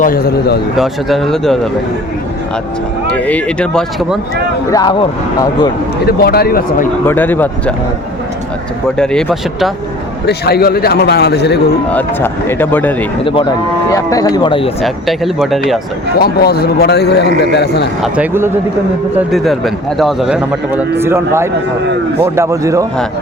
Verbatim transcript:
দশ হাজার হলে দেওয়া যাবে। দশ হাজার হলে দেওয়া যাবে। আচ্ছা, এটার বয়স কেমন? এটা আগর আগর এটা বর্ডারি বাচ্চা ভাই, বর্ডারি বাচ্চা। আচ্ছা বর্ডারি। এই পাশেরটা এটা সাইগল, এটা আমার বাংলাদেশের গরু। আচ্ছা এটা বর্ডারি, এটা বর্ডারি, একটাই খালি বর্ডারি আছে, একটাই খালি বর্ডারি আছে, কম পাওয়া যাবে বর্ডারি করে এখন বের আছে না। আচ্ছা এগুলো যদি কেউ নিতে চায় দিতে পারবেন? হ্যাঁ দেওয়া যাবে। নাম্বারটা বলেন। Zero one five four double zero হ্যাঁ